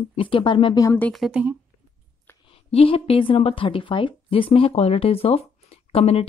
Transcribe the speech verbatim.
इसके बारे में भी हम देख लेते हैं। ये है पेज नंबर थर्टी फाइव जिसमें है क्वालिटीज ऑफ कम्युनिटी